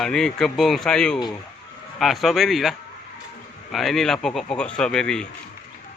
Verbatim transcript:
Ini kebun sayur, ah strawberry lah. Nah, inilah pokok-pokok strawberry.